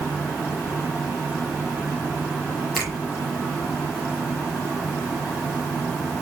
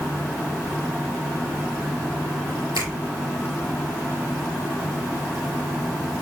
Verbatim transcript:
(no speech)